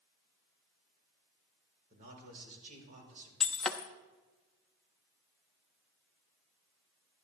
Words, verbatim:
The Nautilus's chief officer.